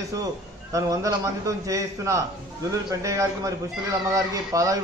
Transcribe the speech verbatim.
తను వందల మందితో చేయిస్తున్న జూలూరు పెంటయ్య గారికి మరి పుష్పలీల అమ్మగారికి పాదాభి